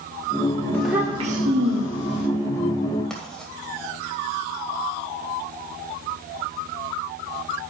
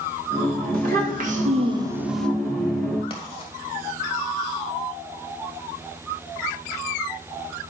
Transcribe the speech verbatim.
Taxi.